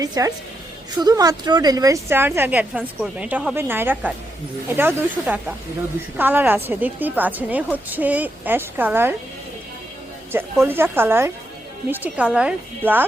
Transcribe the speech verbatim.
Charge, শুধুমাত্র delivery charge আগে advance করবেন। এটা হবে নাইরা কাট, এটাও দুশো টাকা। কালার আছে দেখতেই পাচ্ছেন, এ হচ্ছে অ্যাশ কালার, কলিজা কালার, মিষ্টি কালার, ব্ল্যাক